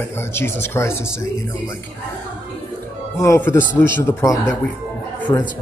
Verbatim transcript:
Uh, Jesus Christ is saying, you know, like, well, for the solution of the problem that we, for instance,